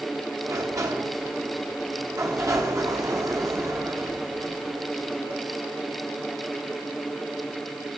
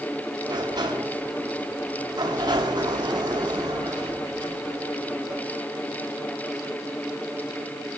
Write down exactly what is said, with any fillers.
(no speech)